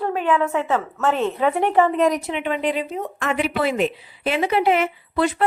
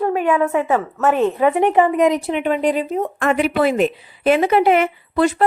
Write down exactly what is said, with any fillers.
Social మీడియాలో సైతం మరి రజనీకాంత్ గారు ఇచ్చినటువంటి రివ్యూ అదిరిపోయింది. ఎందుకంటే పుష్ప